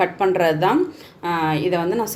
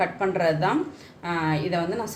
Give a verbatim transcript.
Cut பண்ணுறது தான். இதை வந்து நான்